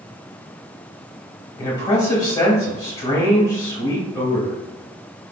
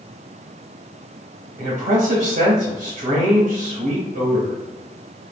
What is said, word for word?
An oppressive sense of strange, sweet odor.